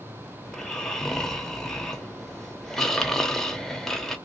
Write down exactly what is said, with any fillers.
(no speech)